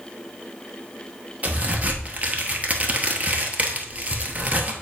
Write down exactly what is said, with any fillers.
(no speech)